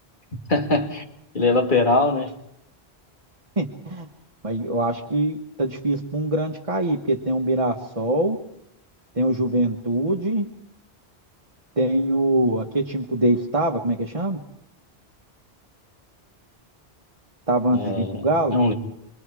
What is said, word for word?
Ele é lateral, né? Mas eu acho que tá difícil para um grande cair, porque tem o Mirassol, tem o Juventude, tem o. Aquele time que o Davis estava, como é que chama? Tava antes de vir pro É, Galo? não,